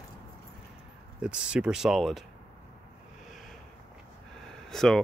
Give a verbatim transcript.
It's super solid. So